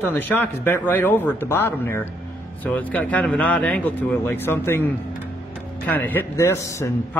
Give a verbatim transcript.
on the shock is bent right over at the bottom there. So it's got kind of an odd angle to it, like something kind of hit this and